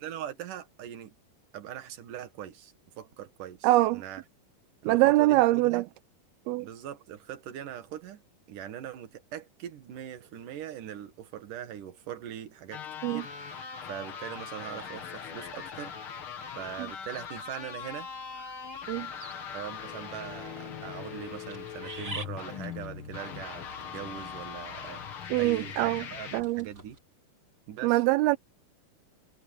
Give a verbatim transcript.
ان انا وقتها يعني ابقى انا حاسب لها كويس، مفكر كويس اه، ان ما ده اللي الخطوه دي انا هقوله هاخدها. لك. مم. بالظبط، الخطه دي انا هاخدها. يعني انا متاكد مية في المية ان الاوفر ده هيوفر لي حاجات مم. كتير، فبالتالي مثلا هعرف اوفر فلوس اكتر، فبالتالي هتنفعني انا هنا. مم. تمام، مثلا بقى اقعد لي مثلا سنتين بره ولا حاجه، بعد كده ارجع اتجوز ولا مم. اي حاجه اه، بقى من فاهمة. الحاجات دي. ما بس. ده اللي